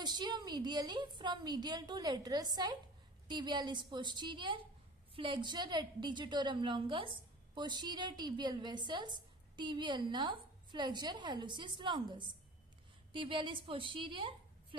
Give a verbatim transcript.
Posterior-medially from medial to lateral side, tibialis posterior, flexure digitorum longus, posterior tibial vessels, tibial nerve, flexure hallucis longus. Tibialis posterior,